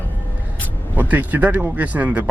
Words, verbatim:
어떻게 기다리고 계시는데